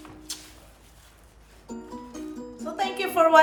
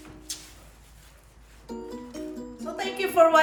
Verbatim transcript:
So thank you for watching.